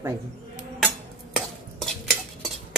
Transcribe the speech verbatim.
पाहिजे।